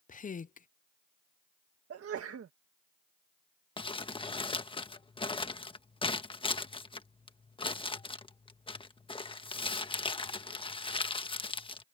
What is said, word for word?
pig.